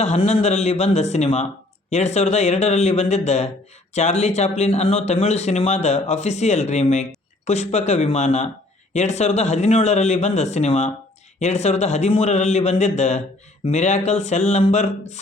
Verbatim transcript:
ಹನ್ನೊಂದರಲ್ಲಿ ಬಂದ ಸಿನಿಮಾ. ಎರಡು ಸಾವಿರದ ಎರಡರಲ್ಲಿ ಬಂದಿದ್ದ ಚಾರ್ಲಿ ಚಾಪ್ಲಿನ್ ಅನ್ನೋ ತಮಿಳು ಸಿನಿಮಾದ ಅಫಿಸಿಯಲ್ ರೀಮೇಕ್ ಪುಷ್ಪಕ ವಿಮಾನ. ಎರಡು ಸಾವಿರದ ಹದಿನೇಳರಲ್ಲಿ ಬಂದ ಸಿನಿಮಾ. ಎರಡು ಸಾವಿರದ ಹದಿಮೂರರಲ್ಲಿ ಬಂದಿದ್ದ ಮಿರಾಕಲ್ ಸೆಲ್ ನಂಬರ್